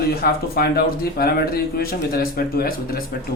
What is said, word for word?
you have to find out the parametric equation with respect to s with respect to